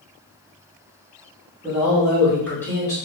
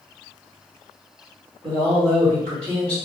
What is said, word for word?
But although he pretends